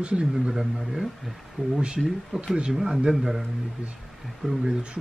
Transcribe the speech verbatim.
옷을 입는 거단 말이에요. 네. 그 옷이 또 틀어지면 안 된다라는 얘기지. 네. 그런 거에서